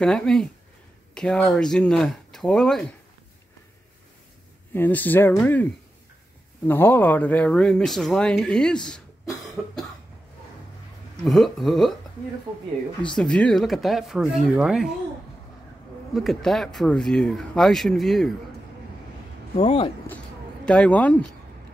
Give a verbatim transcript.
At me. Kiara's in the toilet, and this is our room. And the highlight of our room, Missus Lane, is beautiful view. It's the view. Look at that for a view, eh? Look at that for a view. Ocean view. All right, day one.